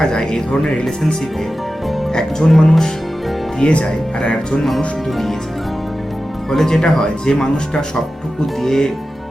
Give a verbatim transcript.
দেখা যায় এই ধরনের রিলেশনশিপে একজন মানুষ দিয়ে যায় আর একজন মানুষ শুধু নিয়ে যায়। ফলে যেটা হয়, যে মানুষটা সবটুকু দিয়ে